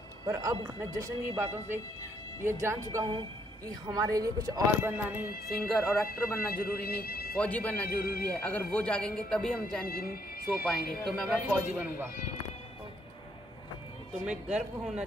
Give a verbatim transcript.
पर अब मैं जश्न की बातों से ये जान चुका हूँ कि हमारे लिए कुछ और बनना नहीं, सिंगर और एक्टर बनना ज़रूरी नहीं, फौजी बनना ज़रूरी है। अगर वो जागेंगे तभी हम चैन की सो पाएंगे। तो मैं मैं फौजी बनूंगा। तुम्हें गर्व होना